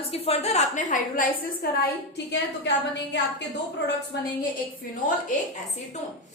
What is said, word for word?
उसकी फर्दर आपने हाइड्रोलाइसिस कराई, ठीक है, तो क्या बनेंगे आपके दो प्रोडक्ट्स बनेंगे, एक फिनोल एक एसीटोन।